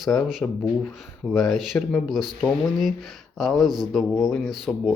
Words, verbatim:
Це вже був вечір, ми були стомлені, але задоволені собою.